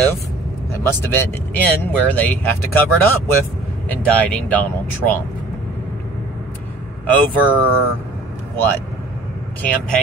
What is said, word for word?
It must have been in where they have to cover it up with indicting Donald Trump. Over, what, campaign?